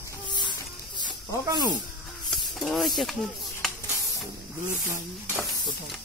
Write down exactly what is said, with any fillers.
Oh, kamu? Oh, cek. Dulu lagi.